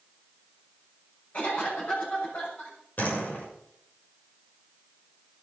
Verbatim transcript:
(no speech)